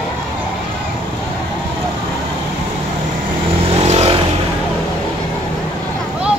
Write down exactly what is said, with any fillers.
(no speech)